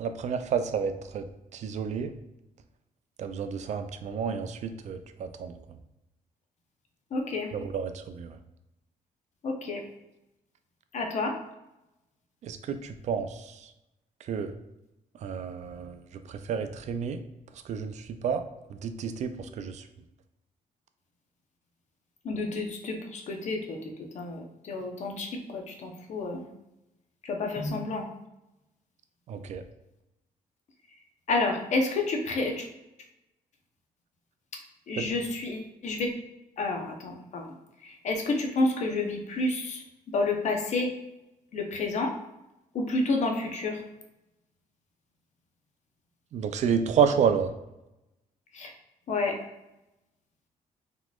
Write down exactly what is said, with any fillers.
La première phase, ça va être t'isoler. Tu as besoin de ça un petit moment et ensuite euh, tu vas attendre, quoi. Ok, Tu vas vouloir être sauvé, ouais. ok. À toi? Est-ce que tu penses que euh, je préfère être aimé pour ce que je ne suis pas ou détesté pour ce que je suis? De t'éduquer pour ce que t'es, toi, t'es totalement, t'es authentique, quoi, tu t'en fous, euh, tu vas pas faire semblant. Ok. Alors, est-ce que tu pré... tu- Je suis, je vais, alors, attends, pardon. Est-ce que tu penses que je vis plus dans le passé, le présent, ou plutôt dans le futur? Donc c'est les trois choix là. Ouais,